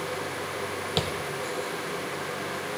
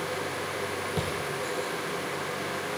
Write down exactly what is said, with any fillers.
(no speech)